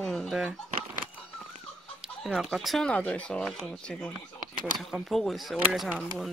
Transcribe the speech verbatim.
근데 아까 트여놔져 있어가지고 지금 그걸 잠깐 보고 있어요. 원래 잘 안 보는데.